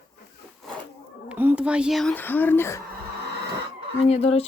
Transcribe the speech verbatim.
Два є он гарних. Мені, до речі,